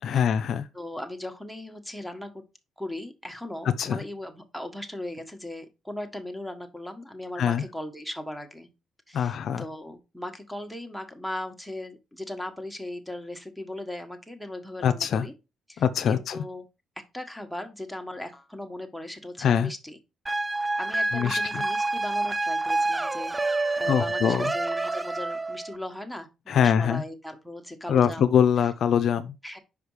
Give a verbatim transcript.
হ্যাঁ, হ্যাঁ। তো আমি যখনই হচ্ছে রান্না কর করি, এখনো আচ্ছা। আমার এই অভ অভ্যাসটা রয়ে গেছে যে, কোন একটা মেনু রান্না করলাম, আমি আমার হ্যাঁ। মাকে কল দেই সবার আগে। তো আহা! মাকে কল দেই, মা মা হচ্ছে যেটা না পারি সেইটার রেসিপি বলে দেয় আমাকে। দেন ওইভাবে রান্না আচ্ছা, করি। আচ্ছা, কিন্তু আচ্ছা। একটা খাবার যেটা আমার এখনো মনে পড়ে সেটা হচ্ছে হ্যাঁ। মিষ্টি। আমি একবার নিজে, মিষ্টি। নিজে মিষ্টি বানানোর ট্রাই করেছিলাম যে, অ্যা ওহহো! বাংলাদেশের যেই মজার, মজার মিষ্টিগুলো হয় না? হ্যাঁ, হ্যাঁ। রসমালাই, তারপর হচ্ছে কালোজাম রসগোল্লা, কালোজাম। হ্যাঁ।